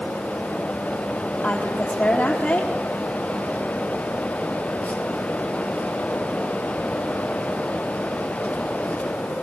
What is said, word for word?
I think that's fair enough, eh?